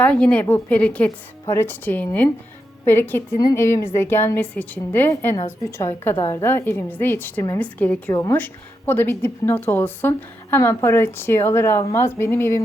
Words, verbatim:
Yine bu bereket para çiçeğinin bereketinin evimizde gelmesi için de en az üç ay kadar da evimizde yetiştirmemiz gerekiyormuş. O da bir dipnot olsun. Hemen para çiçeği alır almaz benim evim